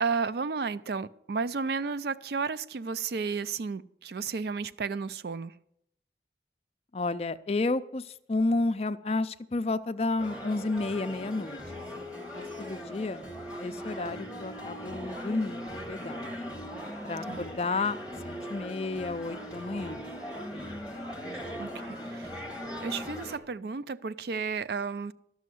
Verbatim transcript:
Hã, vamos lá então, mais ou menos a que horas que você, assim, que você realmente pega no sono? Olha, eu costumo real acho que por volta da onze e meia, meia-noite, assim. O resto do dia é esse horário que eu acabo dormindo legal, pra acordar sete e meia, oito da manhã. Ok. Eu te fiz essa pergunta porque, hã